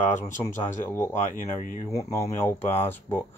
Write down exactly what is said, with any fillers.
bars when sometimes it'll look like, you know, you won't normally hold bars, but